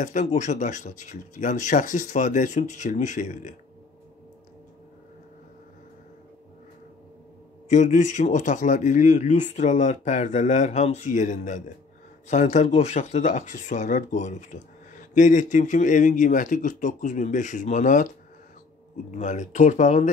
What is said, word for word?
Tərəfdən qoşa daşla tikilib. Yəni şəxsi istifadə üçün tikilmiş evdir. Gördüyünüz kimi otaqlar iri, lüstralar, pərdələr hamısı yerindədir. Sanitar qovşaqda da aksesuarlar qoyulubdur. Qeyd etdiyim kimi evin qiyməti qırx doqquz min beş yüz manat. Deməli, torpağında